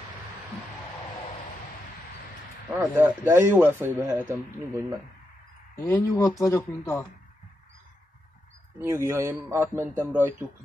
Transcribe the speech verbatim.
Ah, de, de jó lesz, hogy behelyetem, nyugodj meg. Én nyugodt vagyok, mint a... Nyugi, ha én átmentem rajtuk.